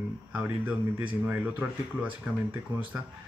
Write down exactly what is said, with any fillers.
abril de dos mil diecinueve. El otro artículo básicamente consta